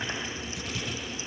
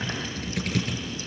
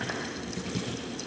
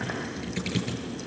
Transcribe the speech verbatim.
(no speech)